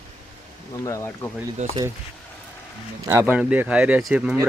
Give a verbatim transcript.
મમરા વાટકો ભરી લીધો છે આ પણ બે ખાઈ રહ્યા છે મમરા